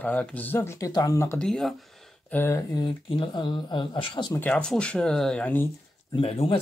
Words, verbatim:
بزاف القطع النقديه كاين الاشخاص ما كيعرفوش يعني المعلومات